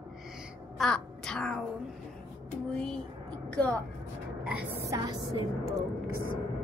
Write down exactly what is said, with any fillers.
At town, we got assassin bugs.